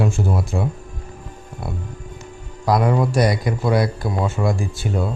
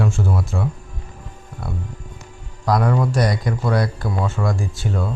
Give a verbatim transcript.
শুধুমাত্র পানের মধ্যে একের পর এক মশলা দিচ্ছিল।